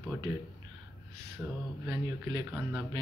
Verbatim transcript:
put it. So when you click on the bin